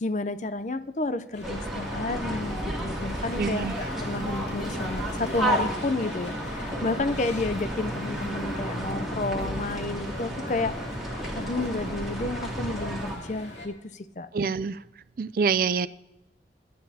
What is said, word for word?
gimana caranya aku tuh harus kerja setiap hari gitu, bahkan kayak nggak pernah libur sama satu hari pun gitu ya. Bahkan kayak diajakin temen-temen kayak nongkrong, main gitu, aku kayak, "Aduh nggak dulu deh, aku mending kerja," gitu sih, Kak. Iya, mmm, iya iya iya.